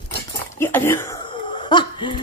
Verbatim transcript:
Yeah.